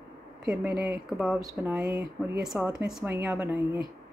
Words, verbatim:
फिर मैंने कबाब्स बनाए और ये साथ में सवैयाँ बनाई हैं।